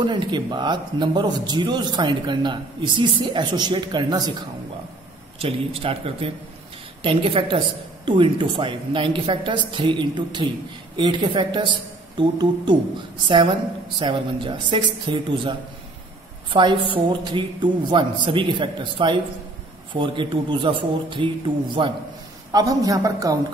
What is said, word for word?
Exponent के बाद number of zeros find करना, इसी से एसोसिएट करना सिखाऊंगा। चलिए स्टार्ट करते हैं। टेन के factors two into five, nine के factors three into three, eight के factors to to to, seven seven one जा सिक्स, थ्री टू जा five, four three to one, सभी के फैक्टर्स फाइव, फोर के टू टू जा four, three to one. अब हम यहां पर काउंट